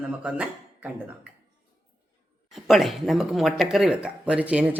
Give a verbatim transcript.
നമുക്കൊന്ന് കണ്ടു നോക്കാം. അപ്പോളേ നമുക്ക് മുട്ടക്കറി വെക്കാം. ഒരു ചീനച്ചട്ടി